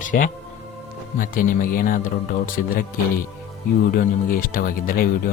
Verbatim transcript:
ಮತ್ತು ನಿಮಗೇನಾದರೂ ಡೌಟ್ಸ್ ಇದ್ದರೆ ಕೇಳಿ. ಈ ವಿಡಿಯೋ ನಿಮಗೆ ಇಷ್ಟವಾಗಿದ್ದರೆ ವಿಡಿಯೋ